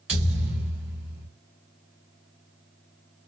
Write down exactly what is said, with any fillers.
(no speech)